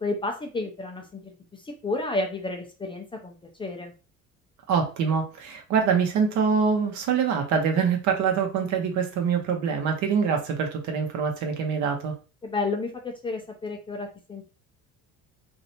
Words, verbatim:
Piccoli passi ti aiuteranno a sentirti più sicura e a vivere l'esperienza con piacere. Ottimo. Guarda, mi sento sollevata di averne parlato con te di questo mio problema. Ti ringrazio per tutte le informazioni che mi hai dato. Che bello, mi fa piacere sapere che ora ti senti